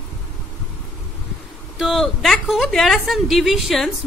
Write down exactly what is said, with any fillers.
তো দেখো, there are some divisions